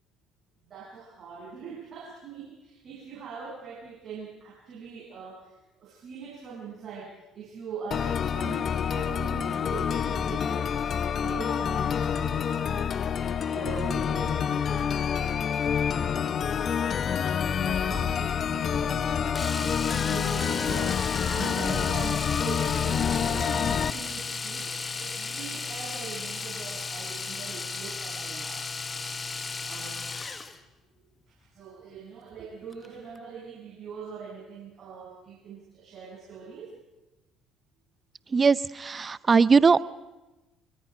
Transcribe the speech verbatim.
That's horrible. Trust me. If you have a pet, you can actually uh, feel it from inside. If you are still all I remember the I remember his look and I laugh. Um, so you know, like, do you remember any videos or anything? Uh, you can st- share the stories. Yes, uh, you know.